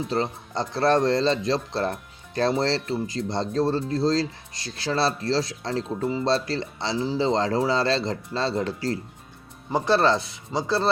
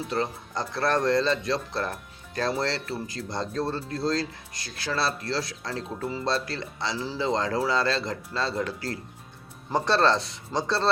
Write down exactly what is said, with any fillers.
मंत्र अकरा वेळेला जप करा, त्यामुळे तुमची भाग्यवृद्धी होईल, शिक्षणात यश आणि कुटुंबातील आनंद वाढवणाऱ्या घटना घडतील. मकर रास मकर